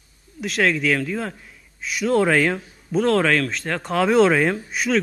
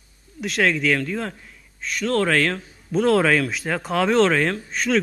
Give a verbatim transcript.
Dışarı gideyim diyor. Şunu orayım, bunu orayım işte, kahve orayım, şunu